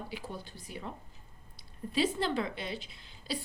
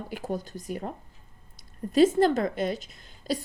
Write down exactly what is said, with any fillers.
equal to zero. This number h is